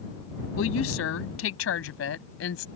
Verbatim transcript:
Will you, sir, take charge of it, and